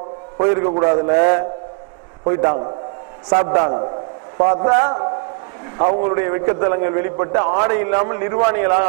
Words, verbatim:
போயிருக்க கூடாதுல போயிட்டாங்க, சாப்பிட்டாங்க. பார்த்தா அவங்களுடைய வெட்கத்தலங்கள் வெளிப்பட்டு ஆடை இல்லாமல் நிர்வாணிகளாக